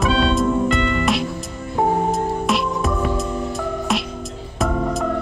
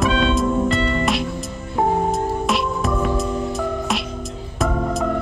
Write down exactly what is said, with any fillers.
(no speech)